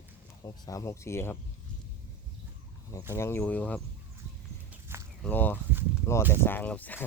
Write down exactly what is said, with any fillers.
หกสามหกสี่ครับก็ยังอยู่อยู่ครับรอรอแต่สร้างครับสร้าง